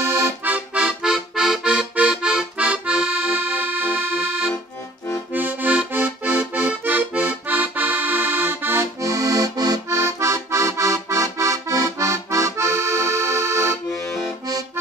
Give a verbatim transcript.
(no speech)